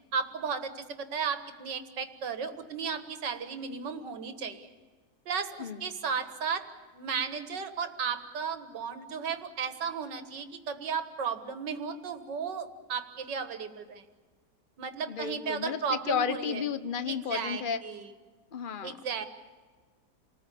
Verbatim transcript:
आपको बहुत अच्छे से पता है आप कितनी एक्सपेक्ट कर रहे हो, उतनी आपकी सैलरी मिनिमम होनी चाहिए। प्लस उसके हुँ, साथ-साथ मैनेजर और आपका बॉन्ड जो है वो ऐसा होना चाहिए कि कभी आप प्रॉब्लम में हो तो वो आपके लिए अवेलेबल रहे। मतलब कहीं पे बिल्कुल, अगर मतलब प्रॉब्लम हो रही सिक्योरिटी है भी उतना ही इम्पोर्टेंट है। एग्ज़ैक्टली, हाँ, एग्ज़ैक्ट